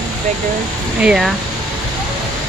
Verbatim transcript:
bigger. Yeah.